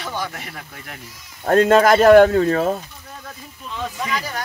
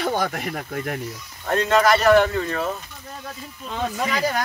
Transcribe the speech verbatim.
पर्दैन कोही जानी अनि नकाट्यो भने पनि हुने हो नकाट्यो